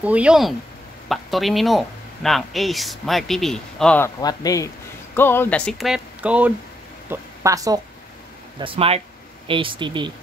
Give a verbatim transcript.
po yung factory menu ng Ace Smart T V, or what they call the secret code to pasok the Smart Ace T V.